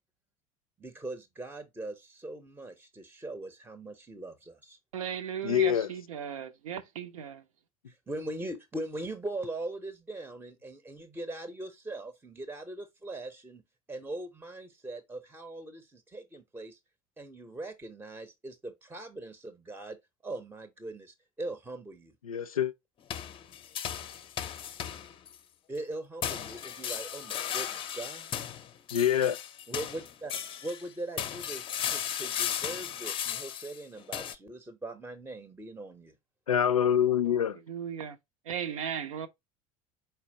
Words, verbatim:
Because God does so much to show us how much he loves us. Hallelujah. Yes, he does. Yes, he does. When when you when when you boil all of this down and, and, and you get out of yourself and get out of the flesh and an old mindset of how all of this is taking place, and you recognize it's the providence of God, oh my goodness, it'll humble you. Yes, it It, it'll humble you and be like, oh my goodness, God. Yeah. What, what, did I, what, what did I do to, to, to deserve this? And he'll say it ain't about you. It's about my name being on you. Hallelujah. Hallelujah. Amen.